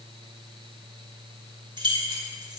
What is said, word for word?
(no speech)